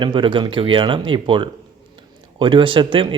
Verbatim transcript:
പുരോഗമിക്കുകയാണ് ഇപ്പോൾ. ഒരു വശത്ത്